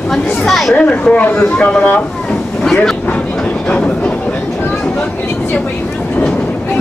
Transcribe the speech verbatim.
On this side. Santa Claus is coming up. Yes.